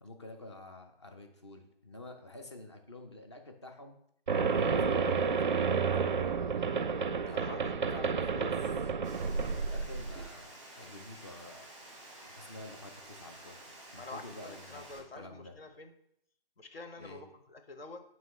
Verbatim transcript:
ممكن اكل ع- عربيه فول. انما بحس ان اكلهم الاكل بتاعهم بيبقى زي ما انت زي ما قلت آه، متعب للنفوس، والاكل ما ما بيديش ما بحس ان انا ما كنتش على الفاضي ما من انا معاك كتر في بقى الكلام ده، بس عارف الكلام ده. المشكله فين؟ المشكله ان انا لما ايه؟ باكل في الاكل دوت